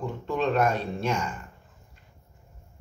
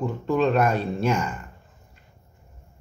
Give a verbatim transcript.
kultur lainnya.